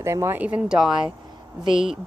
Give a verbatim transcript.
They might even die. The